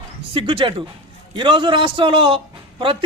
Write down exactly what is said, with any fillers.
సిగ్గుచేటు. ఈరోజు రాష్ట్రంలో ప్రతి